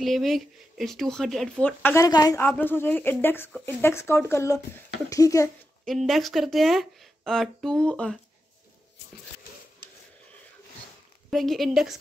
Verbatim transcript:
Claiming it's two hundred four. अगर guys आप लोग सोच रहे हैं इंडेक्स इंडेक्स काउंट कर लो तो ठीक है, इंडेक्स करते हैं टू इंडेक्स